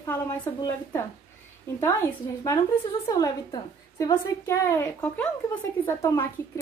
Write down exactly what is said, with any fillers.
fala mais sobre o Levitan. Então é isso, gente. Mas não precisa ser o Levitan. Se você quer, qualquer um que você quiser tomar que